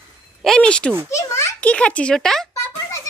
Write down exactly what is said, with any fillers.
এই মিষ্টু কি খাচ্ছিস ওটা?